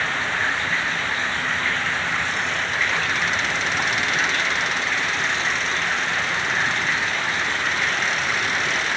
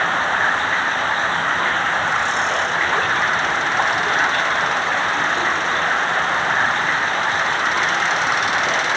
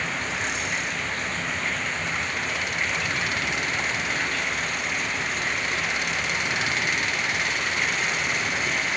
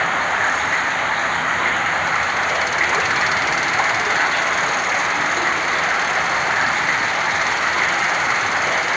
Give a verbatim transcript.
(no speech)